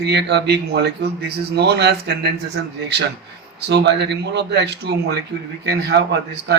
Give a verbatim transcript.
create a big molecule. This is known as condensation reaction. So by the removal of the H two O molecule, we can have a, this type